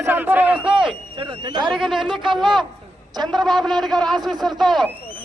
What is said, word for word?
జరిగిన ఎన్నికల్లో చంద్రబాబు నాయుడు గారి ఆశీస్సులతో